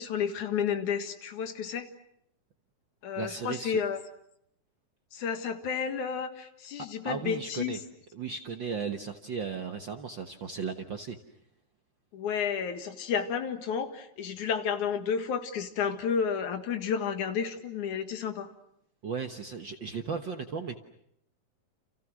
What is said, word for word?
sur les frères Menendez. Tu vois ce que c'est? euh, La Je crois que série c'est... sur... euh, ça s'appelle... euh, si je dis Ah, pas ah de oui, je connais. bêtises... Oui, je connais. Elle est sortie euh, récemment, ça. Je pense que c'est l'année passée. Ouais, elle est sortie il y a pas longtemps et j'ai dû la regarder en deux fois parce que c'était un peu, euh, un peu dur à regarder, je trouve, mais elle était sympa. Ouais, c'est ça. Je, je l'ai pas vu honnêtement, mais